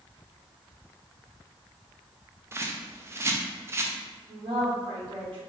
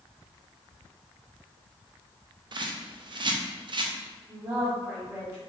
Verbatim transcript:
Love fragrance.